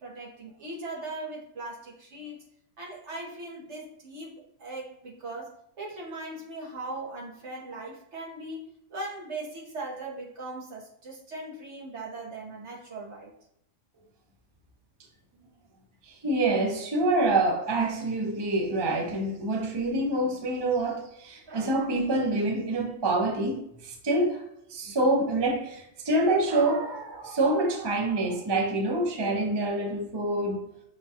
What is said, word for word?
protecting each other with plastic sheets. And I feel this deep ache because it reminds me how unfair life can be when basic shelter becomes a distant dream rather than a natural right. Yes, you are uh, absolutely right. And what really moves me, you know what, is how people living in a poverty still so like still they show so much kindness, like you know, sharing their little food